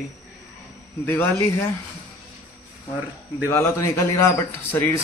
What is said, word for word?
दिवाली है और दिवाला तो निकल ही रहा बट शरीर